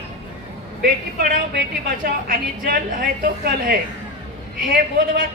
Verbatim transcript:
बेटी पढ़ाओ बेटी बचाओ आणि जल है तो कल है हे बोधवाक्य